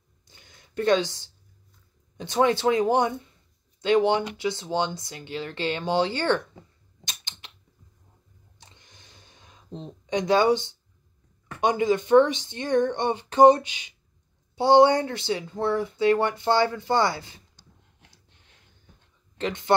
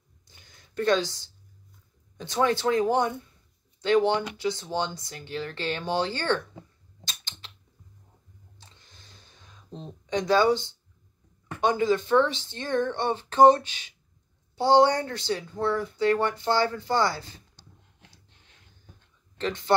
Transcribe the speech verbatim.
Because in twenty twenty-one, they won just one singular game all year. And that was under the first year of Coach Paul Anderson, where they went five and five. Good fight.